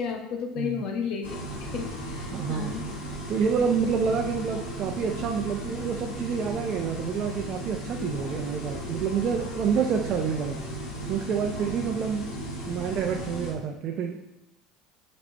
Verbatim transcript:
आपको तो कहीं और ही ले गई। हाँ तो ये वाला मतलब लगा कि मतलब काफ़ी अच्छा, मतलब वो सब चीज़ें याद आ गई ना, तो मतलब कि काफ़ी अच्छा चीज़ हो गया मेरे पास, मतलब मुझे अंदर से अच्छा लग रहा था। तो उसके बाद फिर भी मतलब माइंड डाइवर्ट हो रहा था, फिर फिर